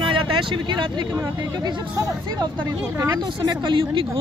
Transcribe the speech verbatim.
जाता है शिव की रात्रि के मनाते हैं, क्योंकि जब सब शिव अवतरित होते हैं तो उस समय कलयुग की